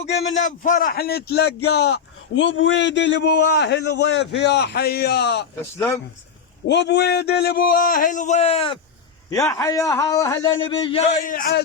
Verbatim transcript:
قمنا بفرح نتلقى وبويد البواه الضيف يا حيا. تسلم. وبويد البواه الضيف يا حياها واهلا بالجاي.